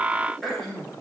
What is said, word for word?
(no speech)